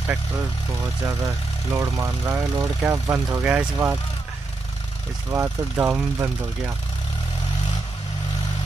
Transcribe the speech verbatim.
Tractor बहुत ज़्यादा load मान रहा है। लोड क्या बंद हो गया इस बार, इस बार तो दम बंद हो गया।